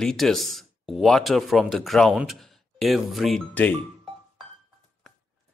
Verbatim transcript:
liters water from the ground every day.